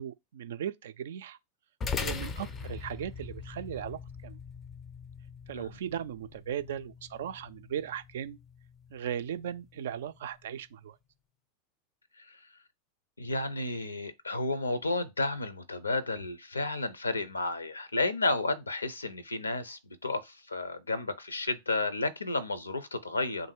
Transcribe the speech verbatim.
هدوء من غير تجريح هي من أكتر الحاجات اللي بتخلي العلاقة تكمل. فلو في دعم متبادل وصراحة من غير أحكام غالبا العلاقة هتعيش مع الوقت. يعني هو موضوع الدعم المتبادل فعلا فارق معايا، لأن أوقات بحس إن في ناس بتقف آه، جنبك في الشدة، لكن لما الظروف تتغير